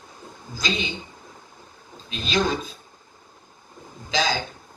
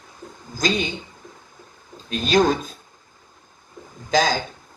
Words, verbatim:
we use that